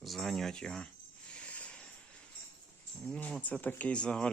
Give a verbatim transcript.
зганяти його. Ну, це такий загальний.